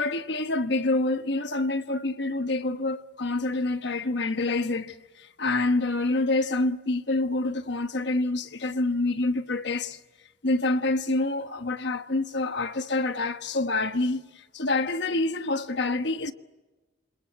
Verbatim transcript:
Security plays a big role. You know, sometimes what people do, they go to a concert and they try to vandalize it. And uh, you know, there's some people who go to the concert and use it as a medium to protest. Then sometimes, you know, what happens, uh, artists are attacked so badly. So that is the reason hospitality is